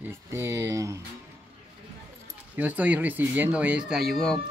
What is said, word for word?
Este, yo estoy recibiendo esta ayuda